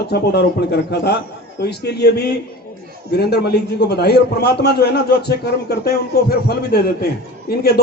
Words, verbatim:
अच्छा पौधारोपण कर रखा था। तो इसके लिए भी वीरेंद्र मलिक जी को बधाई। और परमात्मा जो है ना, जो अच्छे कर्म करते हैं उनको फिर फल भी दे देते हैं। इनके